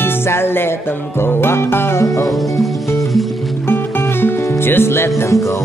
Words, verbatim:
I let them go. Oh, oh, oh. Just let them go.